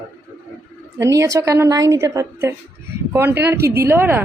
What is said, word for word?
নিয়েছো কেন? নাই নিতে পারতে। কন্টেনার কি দিল ওরা?